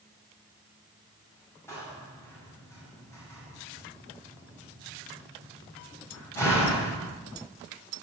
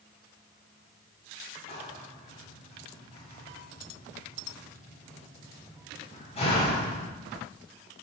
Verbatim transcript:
(no speech)